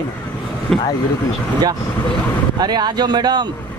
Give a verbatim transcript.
हाँ जा। अरे आ जाओ मैडम।